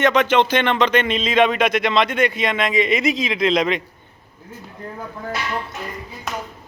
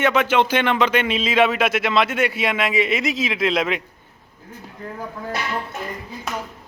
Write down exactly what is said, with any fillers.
ਆਪਾਂ ਚੌਥੇ ਨੰਬਰ ਤੇ ਨੀਲੀ ਰਾਵੀ ਟੱਚ ਚ ਮੱਝ ਦੇਖੀ ਜਾਂਦੇ ਆਂਗੇ, ਇਹਦੀ ਕੀ ਡਿਟੇਲ ਹੈ ਵੀਰੇ? ਇਹਦੀ ਡਿਟੇਲ ਆਪਣੇ